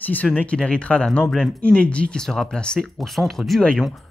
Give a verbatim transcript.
si ce n'est qu'il héritera d'un emblème inédit qui sera placé au centre du haillon,